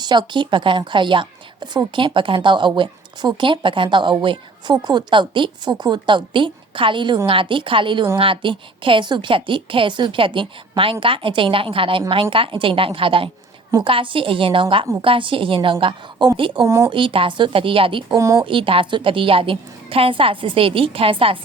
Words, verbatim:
Shoki Bagan Kaya, Fukin Bagando away, Fukin Bagando away, Fuku Toti, Fuku Toti, Kali Lungati, Kali Lungati, Kesu Piati, Kesu Piati, Manga and Jana in Kadai, Manga and Jana in Kadai. Mukashi a yenonga, Mukashi a yenonga, Omi Omo Itasu Tadiadi, Omo Itasu Tadiadi, Kansas City, Kansas.